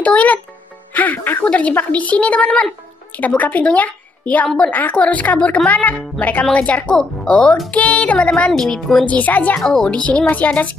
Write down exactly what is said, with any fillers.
toilet. Hah, aku terjebak di sini teman-teman. Kita buka pintunya. Ya ampun, aku harus kabur kemana? Mereka mengejarku. Oke teman-teman, dikunci saja. Oh, di sini masih ada